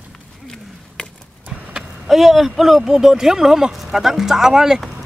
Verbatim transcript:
哎呀，不如不多听了嘛，把当炸完了。